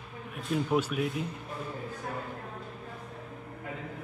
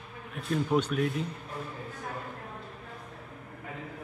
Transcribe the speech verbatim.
I film Post Lady.